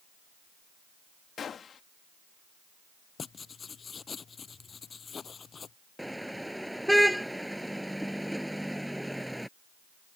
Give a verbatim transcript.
(no speech)